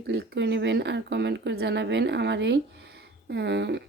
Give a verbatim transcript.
click করে নেবেন আর comment করে জানাবেন আমার এই